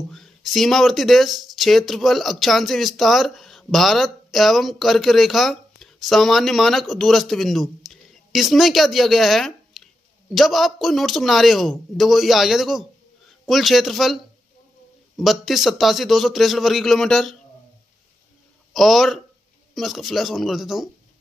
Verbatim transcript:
सीमावर्ती देश, क्षेत्रफल, अक्षांशीय विस्तार, भारत एवं कर्क रेखा, सामान्य मानक, दूरस्थ बिंदु। इसमें क्या दिया गया है, जब आप कोई नोट्स बना रहे हो, देखो ये आ गया, देखो कुल क्षेत्रफल बत्तीस सत्तासी दो सौ तिरसठ वर्ग किलोमीटर, और मैं इसका फ्लैश ऑन कर देता हूँ।